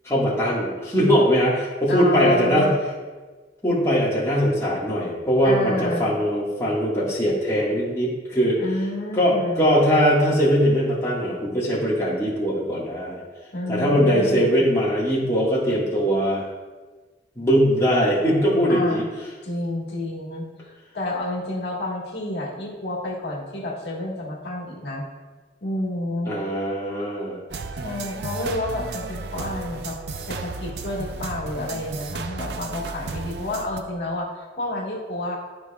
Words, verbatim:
เข้ามาตั้งนึกออกไหมฮะพอพูดไปอาจจะน่าพูดไปอาจจะน่าสงสารหน่อยเพราะว่ามันจะฟังฟังดูแบบเสียดแทงนิดๆคือก็ก็ถ้าถ้าเซเว่นยังไม่มาตั้งอ่ะคุณก็ใช้บริการยี่ปัวไปก่อนได้แต่ถ้าวันใดเซเว่นมายี่ปัวก็เตรียมตัวบึ้มได้ก็พูดอย่างนี้จริงจริงแต่เอาจริงๆแล้วบางที่อ่ะยี่ปัวไปก่อนที่แบบเซเว่นจะมาตั้งอีกนะอืมอ่าเราไม่รู้ว่าแบบมันเป็นเพราะอะไรแบบเศรษฐกิจด้วยหรือเปล่าหรืออะไรอย่างเงี้ยนะแบบว่าเราขายไม่ดีเพราะว่าเอาจริงแล้วอ่ะพวกร้านยี่ปัว